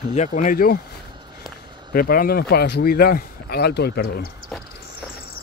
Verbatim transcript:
Ya con ello, preparándonos para la subida al Alto del Perdón.